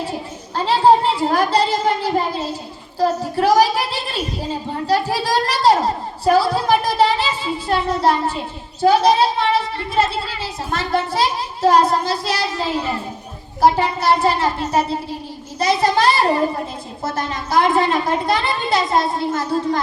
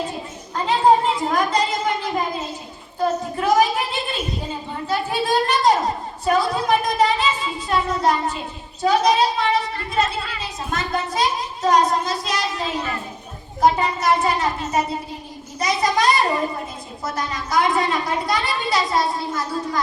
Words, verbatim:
અને ઘરની જવાબદારીઓ પણ નિભાવી રહી છે. તો દીકરો હોય કે દીકરી, તેને ભણતરથી દૂર ન કરો. સૌથી મોટું દાન એ શિક્ષણનું દાન છે. જો દરેક માણસ દીકરા દીકરીને સમાન બનશે તો આ સમસ્યા જ નહીં રહે. કઠણ કાળજાના પિતા દીકરીની વિદાય સમયે રોડ પડે છે. પોતાના કાળજાના કટકાના પિતા સાસરીમાં દૂધમાં